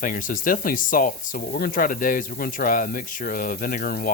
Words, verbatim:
finger. So it's definitely salt. So what we're going to try today is we're going to try a mixture of vinegar and water.